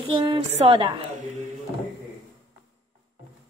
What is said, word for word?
baking soda.